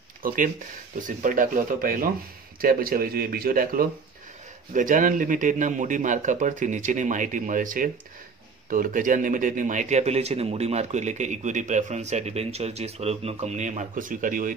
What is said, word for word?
Okay, तो simple दाखलो तो पहलो। त्यार पछी हवे जोईए बीजो दाखलो। गजानन लिमिटेडना मूडी माळखा परथी नीचेनी माहिती मळे छे। तो गजानन लिमिटेडनी माहिती आपेली छे ने मूडी माळखुं एटले के इक्विटी प्रेफरन्स या डिबेन्चर जे स्वरूपनुं कंपनीए माळखुं स्वीकार्युं होय